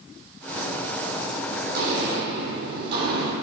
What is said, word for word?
(no speech)